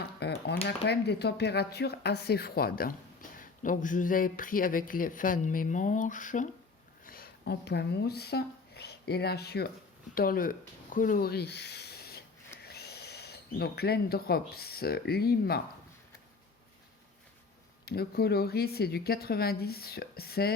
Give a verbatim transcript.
euh, on a quand même des températures assez froides. Donc je vous avais pris avec les fins de mes manches en point mousse. Et là je suis dans le coloris. Donc Laine Drops Lima. Le coloris c'est du quatre-vingt-dix seize.